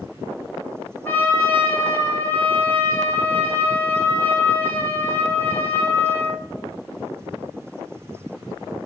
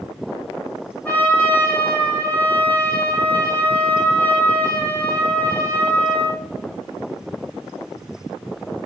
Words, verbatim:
(no speech)